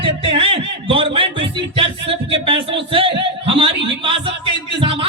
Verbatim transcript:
देते हैं, गवर्नमेंट उसी टैक्स के पैसों से हमारी हिफाजत के इंतजाम